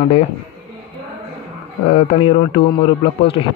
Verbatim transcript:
and uh, tani around two more blog post